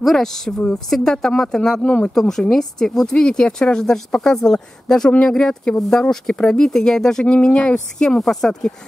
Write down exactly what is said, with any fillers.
выращиваю всегда томаты на одном и том же месте. Вот видите, я вчера же даже показывала, даже у меня грядки, вот дорожки пробиты, я даже не меняю схему посадки.